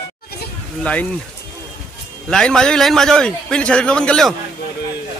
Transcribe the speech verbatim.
Line line में आ जाओ, line में आ जाओ, पिन छतरी बंद कर लो।